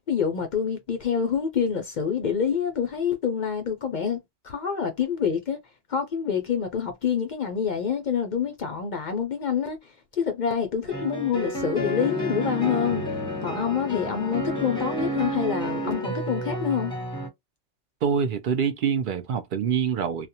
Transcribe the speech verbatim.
Ví dụ mà tôi đi theo hướng chuyên lịch sử địa lý á, tôi thấy tương lai tôi có vẻ khó là kiếm việc á, khó kiếm việc khi mà tôi học chuyên những cái ngành như vậy á, cho nên là tôi mới chọn đại môn tiếng Anh á. Chứ thực ra thì tôi thích môn, môn lịch sử, địa lý, ngữ văn hơn. Còn ông á, thì ông thích môn toán nhất hơn hay là ông còn thích môn khác nữa không? Tôi thì tôi đi chuyên về khoa học tự nhiên rồi,